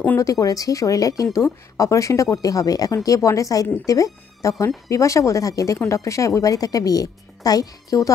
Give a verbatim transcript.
উন্নতি করেছি শরীরের, কিন্তু অপারেশনটা করতে হবে। এখন কে বন্ডে সাইন দেবে? তখন বিপাশা বলতে থাকে, দেখুন ডক্টর সাহেব, ওই বাড়িতে একটা বিয়ে, তাই কেউ তো